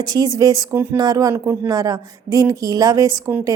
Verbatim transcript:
Cheese వేసుకుంటున్నారు అనుకుంటున్నారా? దీనికి ఇలా వేసుకుంటే